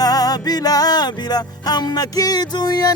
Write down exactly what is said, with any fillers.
bila bila hamna kitu ya